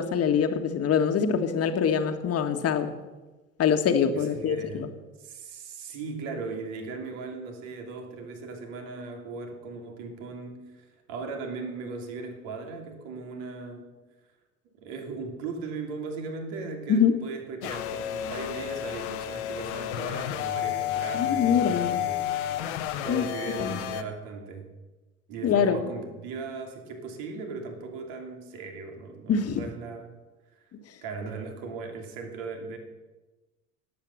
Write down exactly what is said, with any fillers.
más a la liga profesional. Bueno, no sé si profesional, pero ya más como avanzado, a lo serio, por así decirlo. Eh, sí, claro, y dedicarme igual, no sé, dos, tres veces a la semana a jugar como ping-pong. Ahora también me consigo en Escuadra, que es como una... Es un club de ping-pong básicamente, que Ujú. puedes practicar en varios días, hay profesionales que lo hacen hasta ahora, varios Ah, entradas, mira, entonces a qué ese nivel me fuerte. enseña bastante. Y de forma más Claro. competitiva, si es que es posible, pero tampoco tan serio, no, no, no es la... Claro, no, no es como el centro de, de-